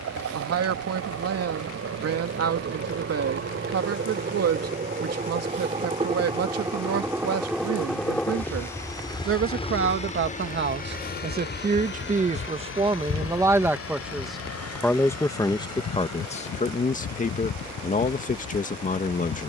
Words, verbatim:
A higher point of land ran out into the bay, covered with woods, which must have kept away much of the northwest wind of winter. There was a crowd about the house, as if huge bees were swarming in the lilac bushes. Parlors were furnished with carpets, curtains, paper, and all the fixtures of modern luxury.